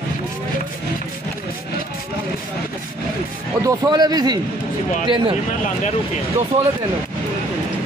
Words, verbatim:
ਉਹ दो सौ वाले भी सी तीन दो सौ वाले तीन